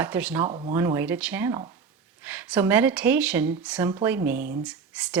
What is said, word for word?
There's not one way to channel. So meditation simply means stillness.